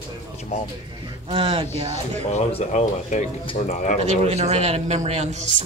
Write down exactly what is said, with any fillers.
Jamal. Oh, God. Well, I was at home, I think. Or not. I don't I think know we're going to run out of memory on this.